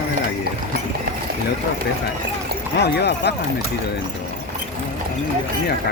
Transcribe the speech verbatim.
El otro pesa. No, lleva pajas metido dentro. Mira,